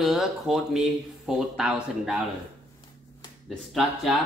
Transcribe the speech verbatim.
Code me four thousand dollars. The structure